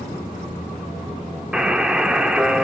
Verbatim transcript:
(no speech)